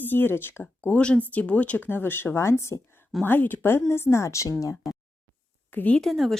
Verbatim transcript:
зірочка, кожен стібочок на вишиванці мають певне значення. Квіти на вишиванці